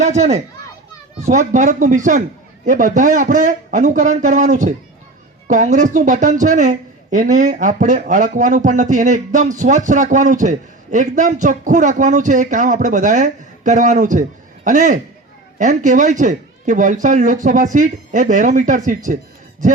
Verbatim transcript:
છે ને સ્વચ્છ ભારતનું મિશન એ બધાએ આપણે અનુકરણ કરવાનું છે. કોંગ્રેસનું બટન છે ને એને આપણે અડકવાનું પણ નથી, એને એકદમ સ્વચ્છ રાખવાનું છે, એકદમ ચોખ્ખું રાખવાનું છે. એ કામ આપણે બધાએ કરવાનું છે. અને એમ કહેવાય છે કે વલસાડ લોકસભા સીટ એ બેરોમીટર સીટ છે.